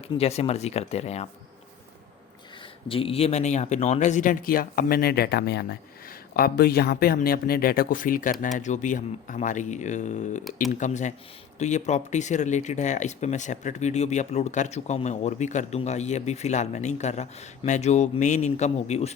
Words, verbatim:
जैसे मर्जी करते रहें आप जी। ये मैंने यहाँ पे नॉन रेजिडेंट किया। अब मैंने डाटा में आना है। अब यहाँ पे हमने अपने डाटा को फिल करना है, जो भी हम हमारी इनकम्स हैं। तो ये प्रॉपर्टी से रिलेटेड है, इस पे मैं सेपरेट वीडियो भी अपलोड कर चुका हूँ, मैं और भी कर दूँगा। ये अभी फ़िलहाल मैं नहीं कर रहा। मैं जो मेन इनकम होगी उस